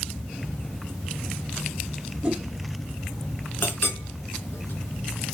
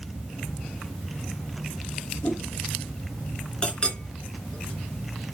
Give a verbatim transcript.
(no speech)